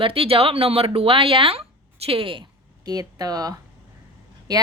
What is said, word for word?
Berarti jawab nomor dua yang C. Gitu.